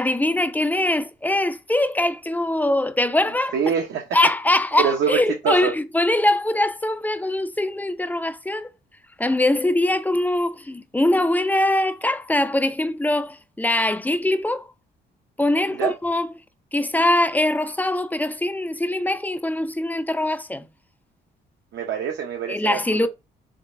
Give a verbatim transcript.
Adivina quién es, es Pikachu, ¿te acuerdas? Sí, era súper chistoso. Poner la pura sombra con un signo de interrogación también sería como una buena carta. Por ejemplo, la Jigglypuff, poner ¿Ya? como quizá eh, rosado, pero sin, sin la imagen y con un signo de interrogación. Me parece, me parece. La silueta